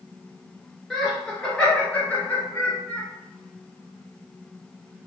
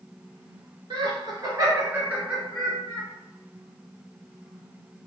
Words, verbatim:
(no speech)